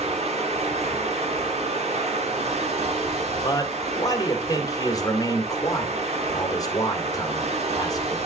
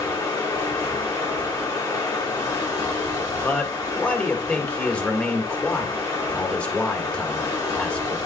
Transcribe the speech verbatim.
But why do you think he has remained quiet all this while, Tom? Asked the